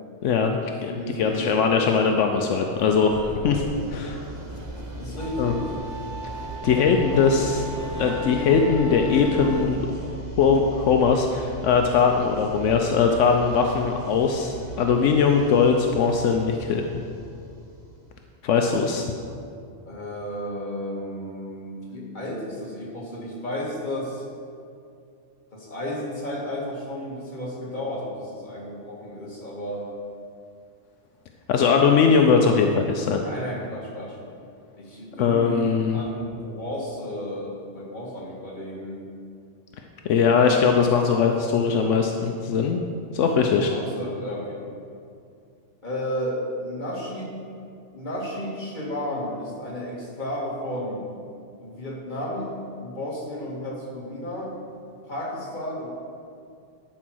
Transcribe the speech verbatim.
Ja, gigantisch. Wir waren ja schon mal in einem Bambuswald. Also. Die Helden des. Äh, die Helden der Epen Homers äh, tragen, oder Homers, äh, tragen Waffen aus Aluminium, Gold, Bronze, Nickel. Weißt du es? Ähm, wie alt ist das Epos? Ich weiß, dass das Eisenzeitalter schon ein bisschen was gedauert hat, bis es eingebrochen ist, aber. Also Aluminium wird es auf jeden Fall nicht sein. Nein, nein, Quatsch, Quatsch. Ich ähm, an Bronze, bei Bronze am Überlegen. Ja, ich glaube, das macht soweit historisch am meisten Sinn. Ist auch richtig. Ja, okay. Äh, Naschid, Naschid Chewan ist eine Exklave von Vietnam, Bosnien und Herzegowina, Pakistan,